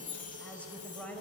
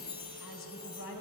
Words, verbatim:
As with the bride